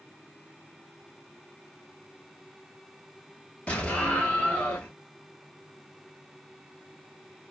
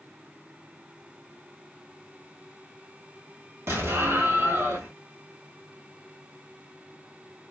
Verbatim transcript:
(no speech)